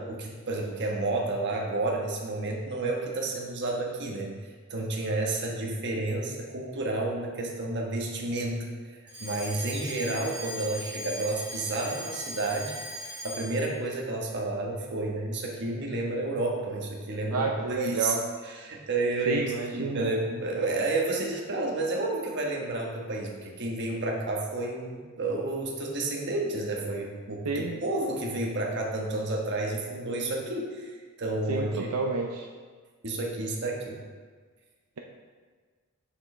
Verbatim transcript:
O que, por exemplo, que é moda lá agora, nesse momento, não é o que está sendo usado aqui, né? Então tinha essa diferença cultural na questão da vestimenta. Mas, em geral, quando elas chegaram, elas pisaram na cidade, a primeira coisa que elas falaram foi, né, isso aqui me lembra a Europa, isso aqui lembra Ah, um que país. legal. É, Sim, imagino. é, aí você diz para elas, mas é óbvio que vai lembrar outro país, porque quem veio para cá foi uh, os teus descendentes, né? Foi o teu Sim, povo que veio para cá tantos anos atrás e fundou isso aqui. Então, sim, aqui, totalmente. isso aqui está aqui.